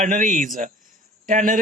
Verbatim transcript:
tanneries. Tanneries